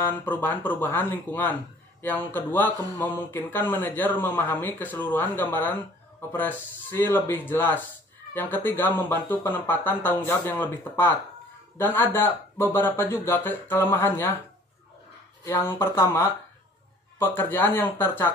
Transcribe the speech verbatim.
perubahan-perubahan lingkungan. Yang kedua, memungkinkan manajer memahami keseluruhan gambaran operasi lebih jelas. Yang ketiga, membantu penempatan tanggung jawab yang lebih tepat. Dan ada beberapa juga ke kelemahannya. Yang pertama, pekerjaan yang tercakup